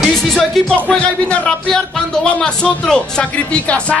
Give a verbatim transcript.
Y si su equipo juega y viene a rapear, cuando va más otro, sacrifica sangre.